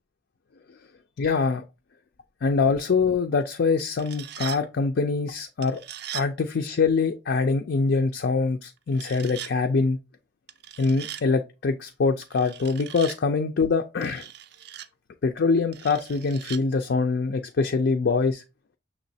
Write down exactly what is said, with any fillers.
Yeah, and also that's why some car companies are artificially adding engine sounds inside the cabin in electric sports car too, because coming to the petroleum cars we can feel the sound, especially boys